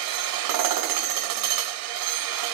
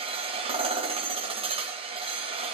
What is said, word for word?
(no speech)